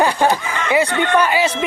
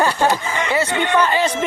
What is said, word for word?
S B pa, S B.